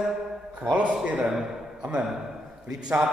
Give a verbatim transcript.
chvalospěvem. Amen. Milí přátelé,